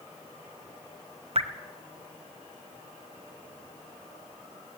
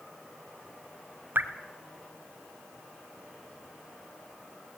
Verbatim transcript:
(no speech)